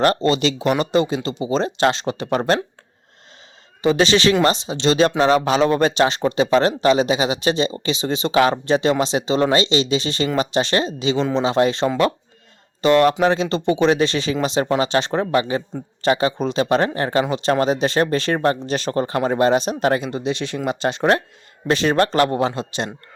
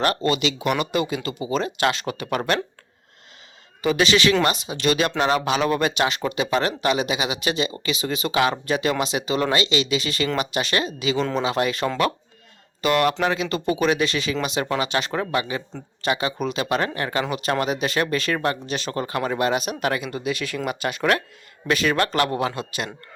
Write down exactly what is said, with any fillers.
অধিক ঘনত্বেও কিন্তু পুকুরে চাষ করতে পারবেন। তো দেশি শিং মাছ যদি আপনারা ভালোভাবে চাষ করতে পারেন তাহলে দেখা যাচ্ছে যে কিছু কিছু কার্প জাতীয় মাছের তুলনায় এই দেশি শিং মাছ চাষে দ্বিগুণ মুনাফাই সম্ভব। তো আপনারা কিন্তু পুকুরে দেশি শিং মাছের পোনা চাষ করে ভাগ্যের চাকা খুলতে পারেন। এর কারণ হচ্ছে আমাদের দেশে বেশিরভাগ যে সকল খামারি ভাইরা আছেন তারা কিন্তু দেশি শিং মাছ চাষ করে বেশিরভাগ লাভবান হচ্ছেন।